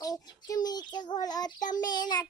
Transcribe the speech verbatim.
चिमणीचं घर तर मेनात